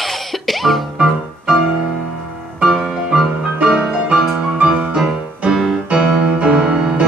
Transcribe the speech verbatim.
(no speech)